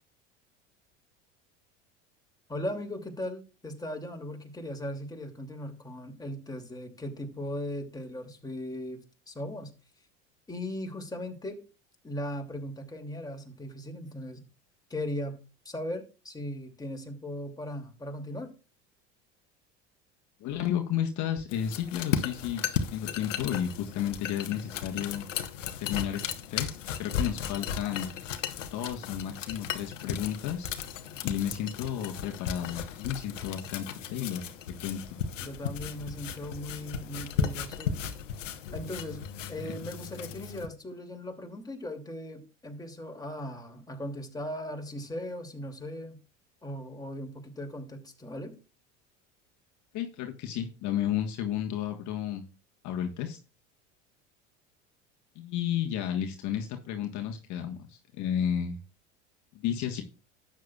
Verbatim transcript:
Hola amigo, ¿qué tal? Te estaba llamando porque quería saber si querías continuar con el test de qué tipo de Taylor Swift somos. Y justamente la pregunta que venía era bastante difícil, entonces quería saber si tienes tiempo para, para continuar. Hola amigo, ¿cómo estás? Eh, sí, claro, sí, sí, tengo tiempo y justamente ya es necesario terminar este test. Creo que nos faltan dos o máximo tres preguntas y me siento preparado, me siento bastante Taylor, te cuento. Yo también me siento muy, muy Taylor Swift. Entonces, eh, me gustaría que iniciaras tú leyendo la pregunta y yo ahí te empiezo a, a contestar si sé o si no sé, o, o de un poquito de contexto, ¿vale? Ok, claro que sí, dame un segundo, abro, abro el test. Y ya, listo, en esta pregunta nos quedamos. Eh, dice así.